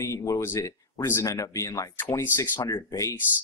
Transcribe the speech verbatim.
what was it? What does it end up being, like twenty-six hundred base